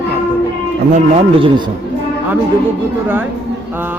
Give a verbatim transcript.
মাধ্যমে। আপনার নাম? রজনী স্যার। আমি দেবব্রত রায়।